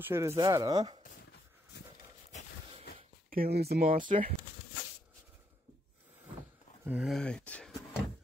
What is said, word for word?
Shit is that, huh? Can't lose the monster. All right.